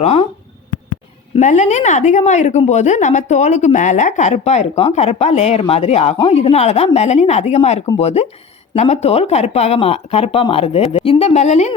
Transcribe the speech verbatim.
Melanin அதிகமாக இருக்கும்போது நம்ம தோலுக்கு மேலே கருப்பாக இருக்கும், கருப்பாக லேயர் மாதிரி ஆகும். இதனால தான் மெலனின் அதிகமாக இருக்கும்போது நம்ம தோல் கருப்பாக மா கருப்பாக மாறுது. இந்த மெலனின்